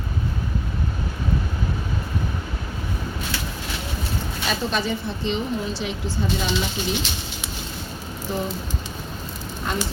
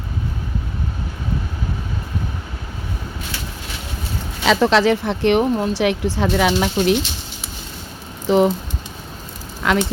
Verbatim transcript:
এত কাজের ফাঁকেও মন চায় একটু ছাদে রান্না করি। তো আমি